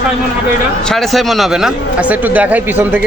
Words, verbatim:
সাড়ে ছয় মন হবে না? আচ্ছা একটু দেখাই পিছন থেকে।